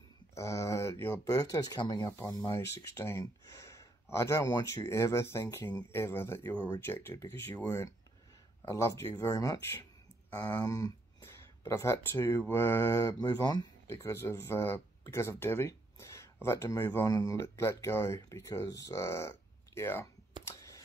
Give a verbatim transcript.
uh, your birthday's coming up on May sixteenth. I don't want you ever thinking ever that you were rejected, because you weren't. I loved you very much. Um, but I've had to uh, move on because of uh, because of Debbie. I've had to move on and let, let go because, uh, yeah,